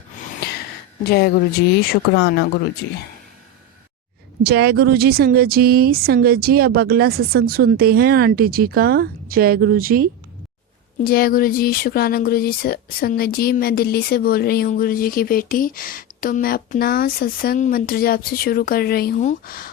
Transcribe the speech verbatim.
जय गुरु जी, शुक्राना गुरु जी। जय गुरु जी। संगत जी संगत जी अब अगला सत्संग सुनते हैं आंटी जी का। जय गुरु जी। जय गुरु जी, शुक्राना गुरु जी। संगत जी मैं दिल्ली से बोल रही हूँ गुरु जी की बेटी। तो मैं अपना सत्संग मंत्र जाप से शुरू कर रही हूँ।